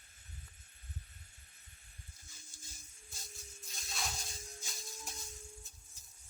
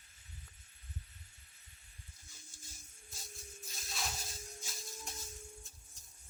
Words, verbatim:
(no speech)